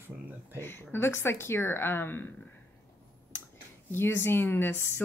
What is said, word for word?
from the paper. It looks like you're um, using this